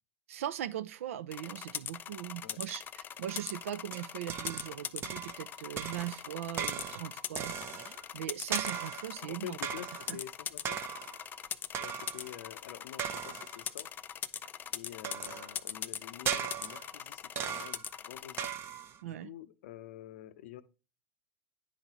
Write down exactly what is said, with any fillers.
cent cinquante fois? Ah bah, dis donc, c'était beaucoup, hein. Ouais. Moi je moi je sais pas combien de fois il a fallu que je le recopie, peut-être, heu, vingt fois, heu, trente fois, mais cent cinquante fois, c'est énorme. C'était cent cinquante. C'était, heu, alors non, c'était cent et heu, on me l'avait mis mercredi, c'était vendredi. Ouais. Du coup, heu, ayant